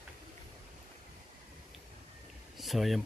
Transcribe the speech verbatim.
So ayan